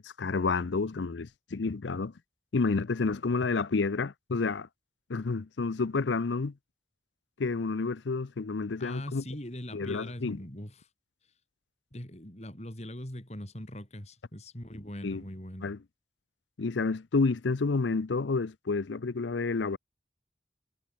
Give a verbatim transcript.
escarbando, buscando el significado. Imagínate escenas como la de la piedra, o sea, son súper random que en un universo simplemente sean Ah, como sí, de la piedras piedra es... sin, Uf, de- la- los diálogos de cuando son rocas. Es muy bueno, muy sin bueno. cual. Y sabes, tuviste en su momento o después la película de la